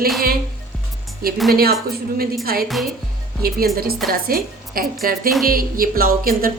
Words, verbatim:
हैं, ये भी मैंने आपको शुरू में दिखाए थे, ये भी अंदर इस तरह से ऐड कर देंगे। ये पुलाव के अंदर